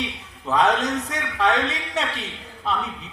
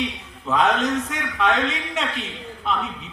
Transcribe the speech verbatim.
ভায়োলেন্সের violin নাকি আমি